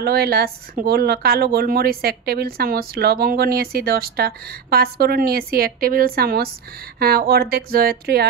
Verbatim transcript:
কালো এলাচ, গোল কালো গোলমরিচ এক টেবিল চামচ, লবঙ্গ নিয়েছি দশটা, পাঁচফোড়ন নিয়েছি এক টেবিল চামচ, অর্ধেক জয়ত্রী